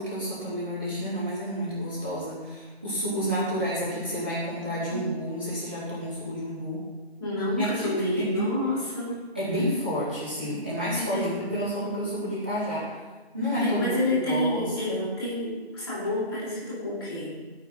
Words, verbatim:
que eu sou também nordestina, mas é muito gostosa. Os sucos naturais aqui que você vai encontrar de umbu, não sei se você já tomou suco de umbu. Não, não tomei. Nossa. É bem forte, assim. É mais forte do que o suco de cajá. Não é, é mas ele tem, ele tem sabor parecido com o quê?